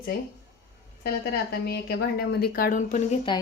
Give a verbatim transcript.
चला तर आता मी एका भांड्यामध्ये काढून पण घेत आहे.